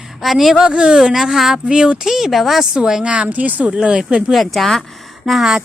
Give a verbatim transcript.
อันนี้ก็คือนะคะวิวที่แบบว่าสวยงามที่สุดเลยเพื่อนๆจ๊ะนะคะ